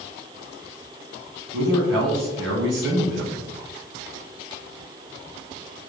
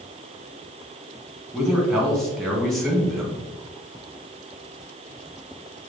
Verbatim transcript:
Whither else dare we send them?